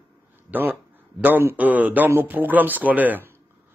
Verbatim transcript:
dans, dans, euh, dans nos programmes scolaires.